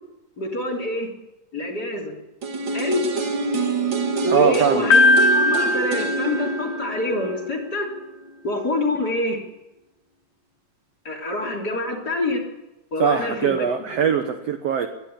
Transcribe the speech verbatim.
بتوع الايه؟ الاجازه. حلو؟ اه فاهم. أربعة آلاف فانت تحط عليهم السته واخدهم ايه؟ اروح الجامعه الثانيه. صح كده، حلو، تفكير كويس.